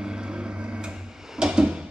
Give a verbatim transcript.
(no speech)